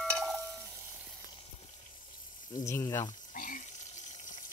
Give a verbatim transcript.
झिंगा